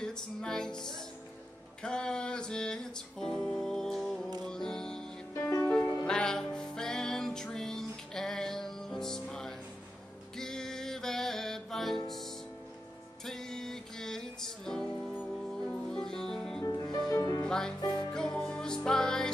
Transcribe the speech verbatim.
It's nice, 'cause it's holy. Laugh and drink and smile. Give advice, take it slowly. Life goes by